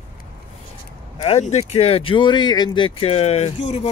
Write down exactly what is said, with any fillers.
عندك جوري، عندك جوري